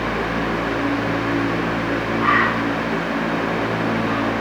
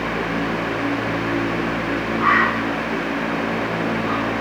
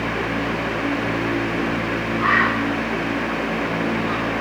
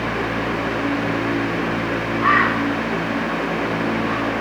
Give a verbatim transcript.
(no speech)